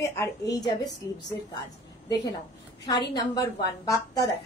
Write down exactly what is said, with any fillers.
আর এই যাবে স্লিভস এর কাজ। দেখে নাও শাড়ি নাম্বার ওয়ান, বাপ্তা দেখা।